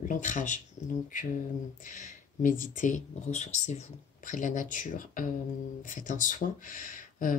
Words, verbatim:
l'ancrage. Donc, euh, méditez, ressourcez-vous près de la nature, euh, faites un soin.